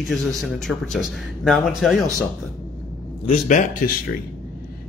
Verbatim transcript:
teaches us and interprets us. Now I'm going to tell y'all something. This baptistry